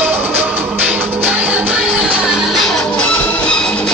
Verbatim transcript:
(no speech)